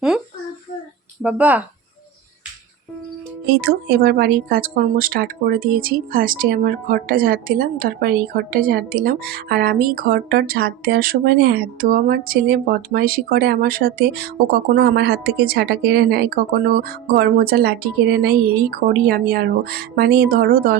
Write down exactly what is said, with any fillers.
হুম বাবা। এই তো এবার বাড়ির কাজকর্ম স্টার্ট করে দিয়েছি। ফার্স্টে আমার ঘরটা ঝাড় দিলাম, তারপর এই ঘরটা ঝাড় দিলাম। আর আমি ঘরটার ঝাড় দেওয়ার সময় না এত আমার ছেলে বদমাইশি করে আমার সাথে, ও কখনো আমার হাত থেকে ঝাঁটা কেড়ে নেয়, কখনো ঘর মোছা লাঠি কেড়ে নেয়, এই করি আমি। আরও মানে ধরো দশ